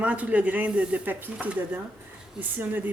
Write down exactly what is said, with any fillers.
Tout le grain de, de papier qui est dedans. Ici, on a des